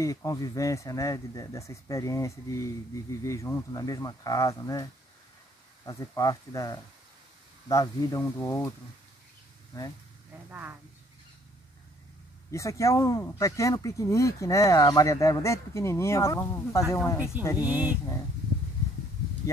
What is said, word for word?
convivência, né, de, dessa experiência de, de viver junto na mesma casa, né, fazer parte da, da vida um do outro, né? Verdade. Isso aqui é um pequeno piquenique, né, a Maria Débora, desde pequenininha, nós vamos fazer, fazer um uma experiência, né?